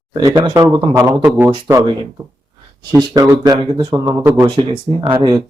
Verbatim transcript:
তো এখানে সর্বপ্রথম ভালো মতো ঘষতে হবে, কিন্তু শীষ কাগজ দিয়ে আমি কিন্তু সুন্দর মতো ঘষে নিয়েছি। আর এই হচ্ছে